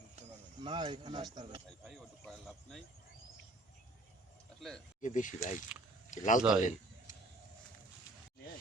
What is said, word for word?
না এখানে আসতে পারবে ভাই ওটা কয় লাভ নাই আসলে এ বেশি ভাই লাল দাও